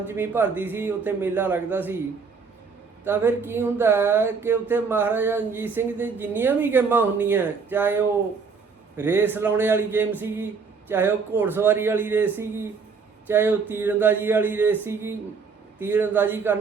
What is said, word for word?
ਪੰਚਮੀ ਭਰਦੀ ਸੀ, ਉੱਥੇ ਮੇਲਾ ਲੱਗਦਾ ਸੀ। ਤਾਂ ਫਿਰ ਕੀ ਹੁੰਦਾ ਹੈ ਕਿ ਉੱਥੇ ਮਹਾਰਾਜਾ ਰਣਜੀਤ ਸਿੰਘ ਦੇ ਜਿੰਨੀਆਂ ਵੀ ਗੇਮਾਂ ਹੁੰਦੀਆਂ, ਚਾਹੇ ਉਹ ਰੇਸ ਲਾਉਣੇ ਵਾਲੀ ਗੇਮ ਸੀਗੀ, ਚਾਹੇ ਉਹ ਘੋੜਸਵਾਰੀ ਵਾਲੀ ਰੇਸ ਸੀਗੀ, ਚਾਹੇ ਉਹ ਤੀਰ ਅੰਦਾਜ਼ੀ ਵਾਲੀ ਰੇਸ ਸੀਗੀ, ਤੀਰ ਅੰਦਾਜ਼ੀ ਕਰਨ